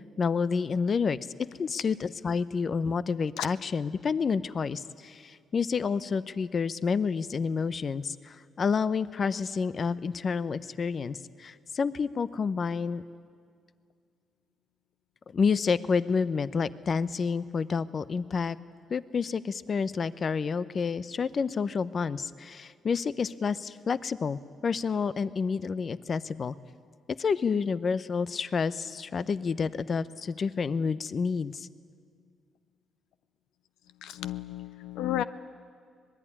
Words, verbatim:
melody, and lyrics. It can soothe anxiety or motivate action depending on choice. Music also triggers memories and emotions, allowing processing of internal experience. Some people combine music with movement like dancing for double impact. Group music experience like karaoke strengthen social bonds. Music is less flexible, personal, and immediately accessible. It's a universal stress strategy that adapts to different moods needs. Right.